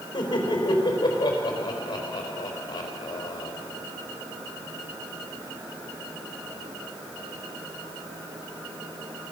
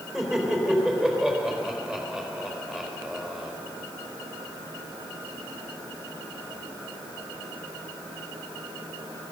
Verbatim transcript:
(no speech)